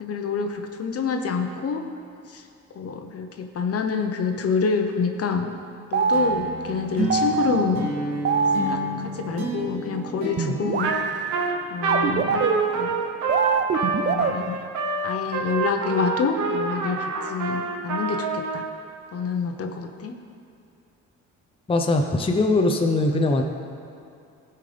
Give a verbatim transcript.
그래도 오히려 그렇게 존중하지 않고 어, 이렇게 만나는 그 둘을 보니까 너도 걔네들을 친구로 생각하지 말고 그냥 거리 두고 어, 아예 연락이 와도 연락을 받지 않는 게 좋겠다. 너는 어떨 것 같아? 맞아. 지금으로서는 그냥 완-